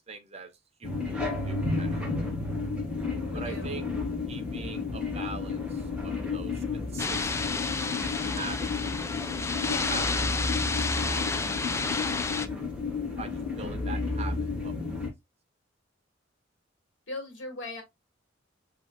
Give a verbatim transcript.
things as humans do. But I think keeping a balance of those consistent by just building that habit of build your way up.